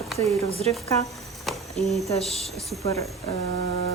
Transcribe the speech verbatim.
i rozrywka i też super